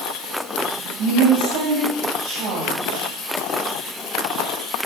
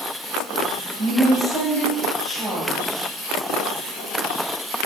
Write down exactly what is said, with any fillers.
You're sending charge.